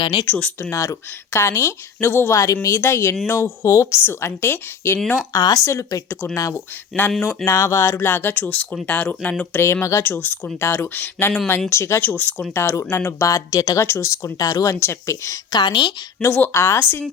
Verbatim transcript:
అని చూస్తున్నారు. కానీ నువ్వు వారి మీద ఎన్నో హోప్స్ అంటే ఎన్నో ఆశలు పెట్టుకున్నావు. నన్ను నా వారులాగా చూసుకుంటారు, నన్ను ప్రేమగా చూసుకుంటారు, నన్ను మంచిగా చూసుకుంటారు, నన్ను బాధ్యతగా చూసుకుంటారు అని చెప్పి. కానీ నువ్వు ఆశించే